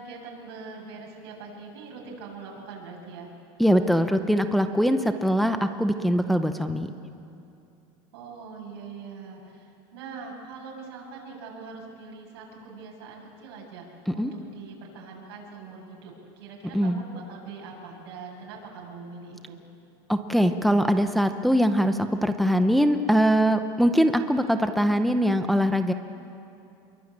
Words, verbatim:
Kegiatan berberes setiap pagi ini rutin kamu lakukan berarti ya? Iya betul, rutin aku lakuin setelah aku bikin bekal buat suami. Oh, iya iya. Nah, kalau misalkan nih kamu harus pilih satu kebiasaan kecil aja Mhm untuk dipertahankan seumur hidup, kira-kira kamu mhm. bakal pilih apa dan kenapa kamu memilih itu? Oke, kalau ada satu yang harus aku pertahanin, eee, mungkin aku bakal pertahanin yang olahraga